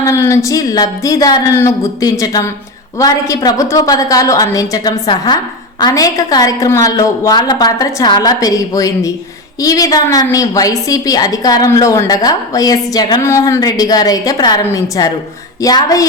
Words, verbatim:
నుంచి లబ్ధిదారులను గుర్తించటం, వారికి ప్రభుత్వ పథకాలు అందించటం సహా అనేక కార్యక్రమాల్లో వాళ్ళ పాత్ర చాలా పెరిగిపోయింది. ఈ విధానాన్ని వైసీపీ అధికారంలో ఉండగా వైఎస్ జగన్మోహన్ రెడ్డి గారు అయితే ప్రారంభించారు. యాభై